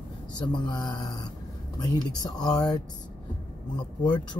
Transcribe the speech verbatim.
sa mga mahilig sa arts, mga portrait.